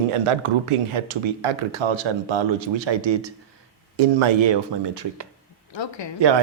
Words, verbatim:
And that grouping had to be agriculture and biology, which I did in my year of my matric. Okay. Yeah.